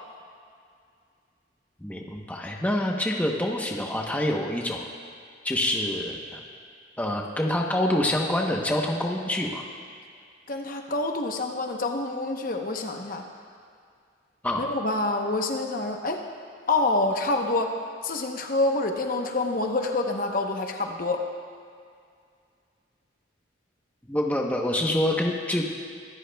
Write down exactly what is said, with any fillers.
明白。那这个东西的话，它有一种就是呃跟它高度相关的交通工具嘛？跟它高度相关的交通工具，我想一下，没有啊，吧？我现在想着，哎，哦，差不多，自行车或者电动车、摩托车跟它高度还差不多。不不不，我是说跟就